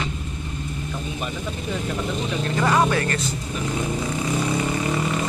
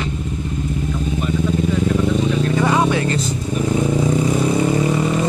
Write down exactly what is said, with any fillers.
Kampung Banten tapi ke Jakarta udah kira-kira apa ya guys?